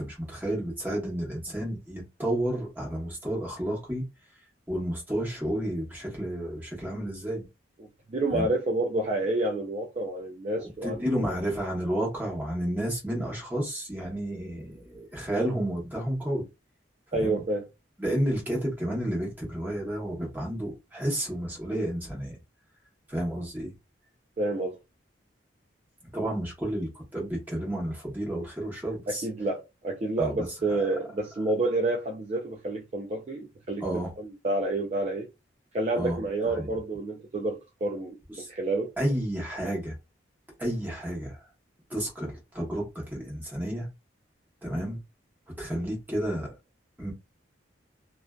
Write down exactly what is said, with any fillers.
مش متخيل بتساعد إن الإنسان يتطور على المستوى الأخلاقي والمستوى الشعوري بشكل بشكل عامل إزاي. وبتديله يعني معرفة برضه حقيقية عن الواقع وعن الناس وعن وبتديله معرفة عن الواقع وعن الناس من أشخاص يعني خيالهم وإبداعهم قوي. أيوه فاهم؟ فاهم. لأن الكاتب كمان اللي بيكتب رواية ده هو بيبقى عنده حس ومسؤولية إنسانية. فاهم قصدي إيه؟ فاهم قصدي. طبعا مش كل الكتاب بيتكلموا عن الفضيلة والخير والشر بس. أكيد لا أكيد لا اه بس بس بس موضوع القراية في حد ذاته بيخليك تنتقي، بيخليك اه تفهم ده على إيه وده على إيه، خلي عندك اه معيار ده برضه إن أنت تقدر تختار من بص، خلاله. أي حاجة أي حاجة تثقل تجربتك الإنسانية، تمام، وتخليك كده م-